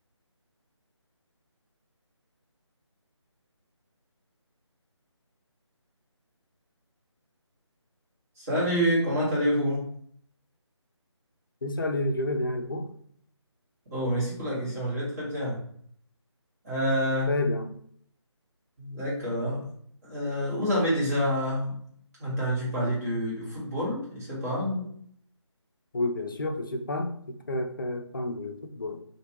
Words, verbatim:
Salut, comment allez-vous? Oui, salut, je vais bien et vous? Oh, merci pour la question, je vais très bien. Euh, Très bien. d'accord. Euh, vous avez déjà entendu parler de, de football, je sais pas. Oui, bien sûr, je suis fan, je suis très, très fan de football.